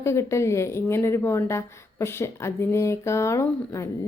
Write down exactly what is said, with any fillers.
ഒക്കെ കിട്ടലില്ലേ ഇങ്ങനൊരു ബോണ്ട, പക്ഷെ അതിനേക്കാളും നല്ല